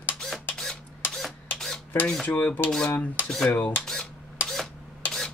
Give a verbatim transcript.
Very enjoyable um, to build.